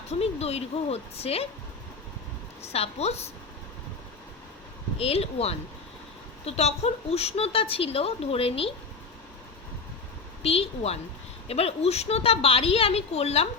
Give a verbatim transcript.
প্রাথমিক দৈর্ঘ্য হচ্ছে সাপোজ এল ওয়ান, তো তখন উষ্ণতা ছিল ধরে নিই টি ওয়ান। এবার উষ্ণতা বাড়িয়ে আমি করলাম